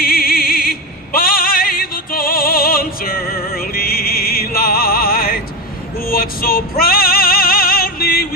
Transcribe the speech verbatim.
By the dawn's early light, what so proud